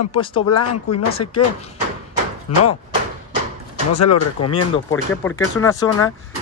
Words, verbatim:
han puesto blanco y no sé qué. No, no se lo recomiendo. ¿Por qué? Porque es una zona